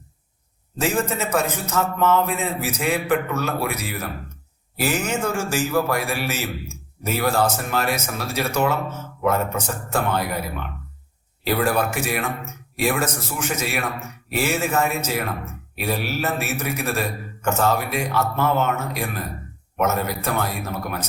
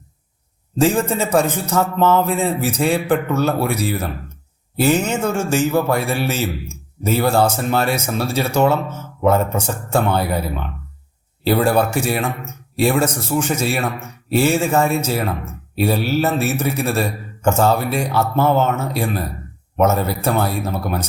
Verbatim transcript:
ദൈവത്തിൻ്റെ പരിശുദ്ധാത്മാവിന് വിധേയപ്പെട്ടുള്ള ഒരു ജീവിതം ഏതൊരു ദൈവ പൈതലിനെയും ദൈവദാസന്മാരെ സംബന്ധിച്ചിടത്തോളം വളരെ പ്രസക്തമായ കാര്യമാണ്. എവിടെ വർക്ക് ചെയ്യണം, എവിടെ ശുശ്രൂഷ ചെയ്യണം, ഏത് കാര്യം ചെയ്യണം, ഇതെല്ലാം നിയന്ത്രിക്കുന്നത് കർത്താവിൻ്റെ ആത്മാവാണ് എന്ന് വളരെ വ്യക്തമായി നമുക്ക് മനസ്സിലാക്കാം.